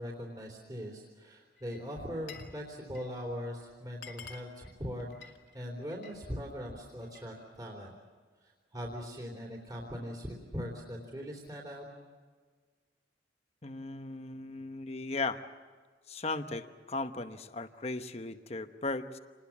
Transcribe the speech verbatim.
recognize this. They offer flexible hours, mental health support, and wellness programs to attract talent. Have you seen any companies with perks that really stand out? Mm, yeah, some tech companies are crazy with their perks.